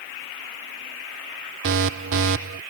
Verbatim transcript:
(no speech)